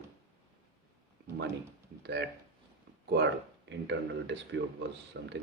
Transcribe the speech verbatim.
money. That quarrel, internal dispute was something